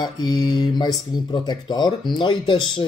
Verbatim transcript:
i My Screen Protector. No i też